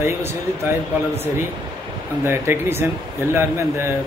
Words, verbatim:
தயவு செய்து தயாரிப்பாளரும் சரி அந்த டெக்னீஷியன் எல்லாருமே அந்த